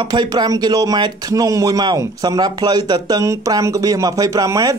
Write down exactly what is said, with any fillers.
hai mươi lăm kiโลเมตรក្នុងមួយម៉ោងសម្រាប់ផ្លូវតឹង five កបៀស ยี่สิบห้า เมตร